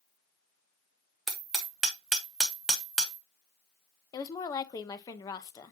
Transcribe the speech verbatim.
It was more likely my friend Rasta.